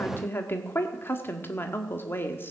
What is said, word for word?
time to have been quite accustomed to my uncle's ways.